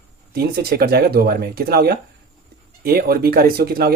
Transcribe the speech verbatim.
तीन से छः कट जाएगा दो बार में, कितना हो गया, ए और बी का रेशियो कितना हो गया